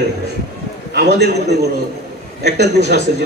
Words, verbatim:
আমাদের কিন্তু একটা দোষ আছে।